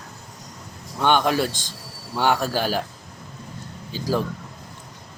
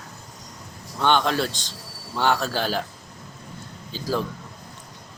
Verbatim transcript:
mga kalods, mga kagala, itlog.